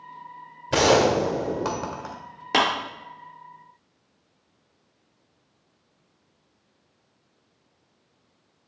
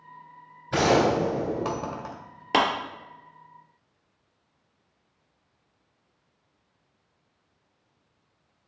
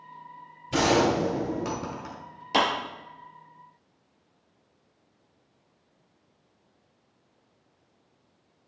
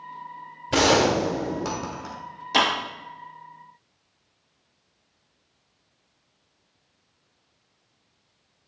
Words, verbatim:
(no speech)